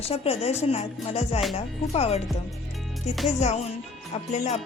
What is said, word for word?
अशा प्रदर्शनात मला जायला खूप आवडतं. तिथे जाऊन आपल्याला